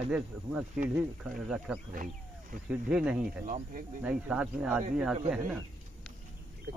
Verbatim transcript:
पहले सीढ़ी रखत रही, तो सीढ़ी नहीं है, नहीं साथ में आदमी आते हैं ना।